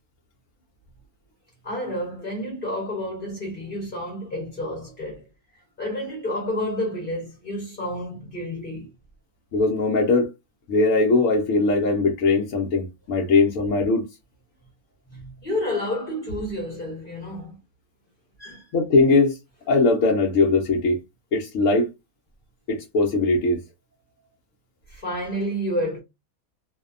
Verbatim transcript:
Arab, when you talk about the city, you sound exhausted. But when you talk about the village, you sound guilty. Because no matter where I go, I feel like I'm betraying something, my dreams or my roots. You're allowed to choose yourself, you know. The thing is, I love the energy of the city. Its life, its possibilities. Finally, you admit.